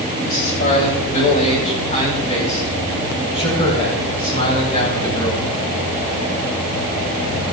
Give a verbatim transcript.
Scarlet, middle-aged, kind-faced, shook her head, smiling down at the girl.